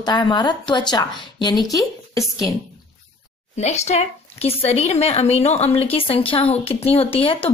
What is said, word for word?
होता है हमारा त्वचा यानी कि स्किन। नेक्स्ट है कि शरीर में अमीनो अम्ल की संख्या हो, कितनी होती है, तो